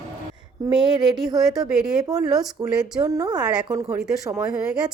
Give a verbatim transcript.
মেয়ে রেডি হয়ে তো বেরিয়ে পড়লো স্কুলের জন্য, আর এখন ঘড়িতে সময় হয়ে গেছে